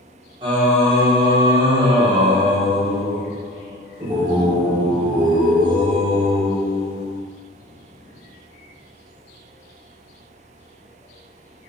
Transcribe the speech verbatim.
(no speech)